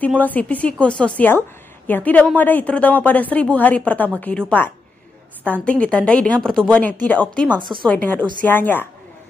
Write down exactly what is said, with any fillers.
stimulasi psikososial yang tidak memadai terutama pada seribu hari pertama kehidupan. Stunting ditandai dengan pertumbuhan yang tidak optimal sesuai dengan usianya.